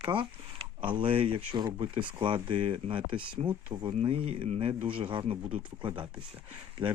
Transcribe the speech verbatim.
легка, але якщо робити склади на тесьму, то вони не дуже гарно будуть викладатися. Для